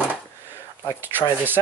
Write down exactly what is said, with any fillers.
I'd like to try this out.